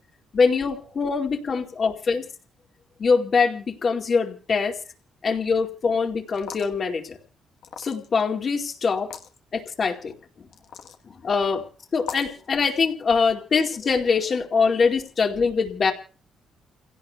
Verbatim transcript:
When your home becomes office, your bed becomes your desk, and your phone becomes your manager. So boundaries stop exciting. Uh, so and and I think uh, this generation already struggling with back